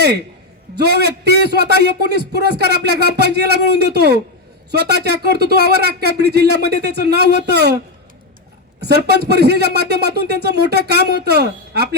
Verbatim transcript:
जो व्यक्ती स्वतः एकोणीस पुरस्कार आपल्या ग्रामपंचायतीला मिळवून देतो, स्वतःच्या कर्तृत्वावर अख्ख्या बीड जिल्ह्यामध्ये त्याचं नाव होतं, सरपंच परिषदेच्या माध्यमातून त्यांचं मोठं काम होतं. आपल्या